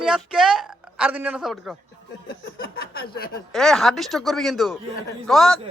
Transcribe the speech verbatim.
আজকে Argentina support করো। এই হার্ড স্ট্রোক করবি কিন্তু।